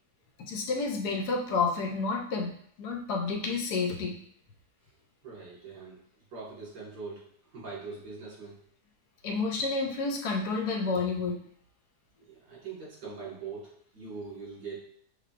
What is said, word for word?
System is built for profit, not pub- not publicly safety. Right, and profit is controlled by those businessmen. Emotional influence controlled by Bollywood. Yeah, I think that's combined both. You you'll get